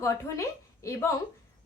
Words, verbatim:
গঠনে এবং